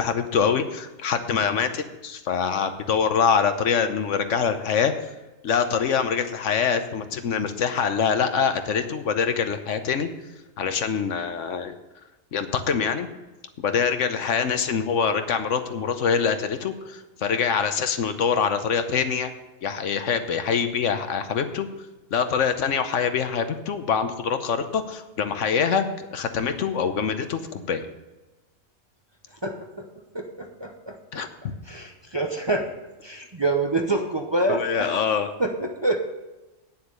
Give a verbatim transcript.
حبيبته قوي لحد ما ماتت، فبيدور لها على طريقه انه يرجعها للحياه. لقى طريقه قام رجعت للحياه، قالت له ما تسيبنا مرتاحه، قال لها لا، قتلته وبعدين رجع للحياه تاني علشان آه، ينتقم يعني. وبعدين رجع للحياه ناس ان هو رجع مراته، ومراته هي اللي قتلته، فرجع على اساس انه يدور على طريقه تانية يح- يحب يحيي بيها حبيبته. لقى طريقه تانية وحيا بيها حبيبته، وبقى عنده قدرات خارقه، ولما حياها ختمته او جمدته في كوبايه. جودته في كوبايه. اه